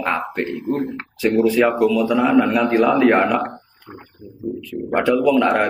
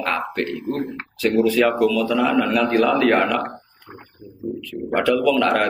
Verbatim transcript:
apik iku sing ngurusi agama tenanan nganti lali anak bojo. Padahal wong nak ra